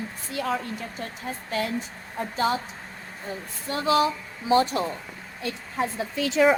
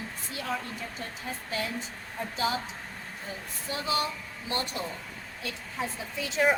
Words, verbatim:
C R injector test bench adopt a servo motor. It has the feature